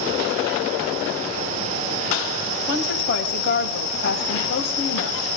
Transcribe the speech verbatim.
Once or twice he gargled, passing closely enough